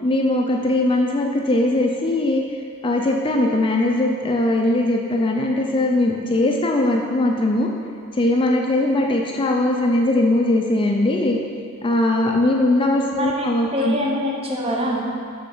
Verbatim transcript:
మేము ఒక three months వరకు చేసేసి ఆహ్, చెప్పాము ఇక మేనేజర్ ఆహ్, ఎళ్లి చెప్పగానే అంటే సార్ మేము చేస్తాము వర్క్ మాత్రము. చేయమనట్లేదు. బట్ ఎక్స్‌ట్రా అవర్స్ అనేది రిమూవ్ చేసేయండి. ఆహ్, మేము ఉన్న అవర్స్‌లోనే మరి మీకు కవర్ పే కంప్లీట్ ఏమన్నా ఇచ్చేవారా?